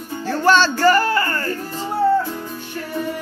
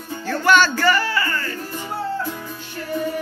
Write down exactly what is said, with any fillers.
You are good.